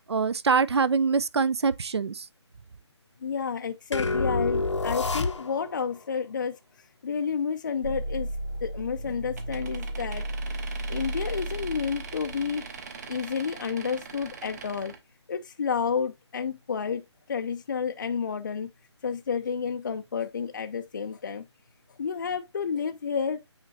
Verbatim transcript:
uh, start having misconceptions. Yeah, exactly. I I think what outsiders really misunder is misunderstand is that India isn't meant to be easily understood at all. It's loud and quiet, traditional and modern, frustrating and comforting at the same time. You have to live here